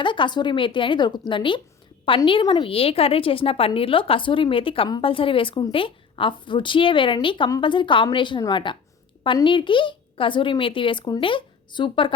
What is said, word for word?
కదా కసూరి మేతి అని దొరుకుతుందండి. పన్నీర్ మనం ఏ కర్రీ చేసినా పన్నీర్లో కసూరి మేతి కంపల్సరీ వేసుకుంటే ఆ రుచియే వేరండి. కంపల్సరీ కాంబినేషన్ అనమాట. పన్నీర్కి కసూరి మేతి వేసుకుంటే సూపర్